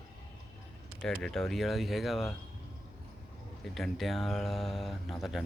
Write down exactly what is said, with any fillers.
ਢਿੱਡ ਟੋਰੀ ਵਾਲਾ ਵੀ ਹੈਗਾ ਵਾ ਤੇ ਡੰਡਿਆਂ ਵਾਲਾ ਨਾ ਤਾਂ